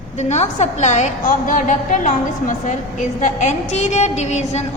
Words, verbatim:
The nerve supply of the adductor longus muscle is the anterior division